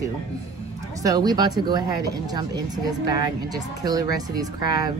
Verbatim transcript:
So we about to go ahead and jump into this bag and just kill the rest of these crabs.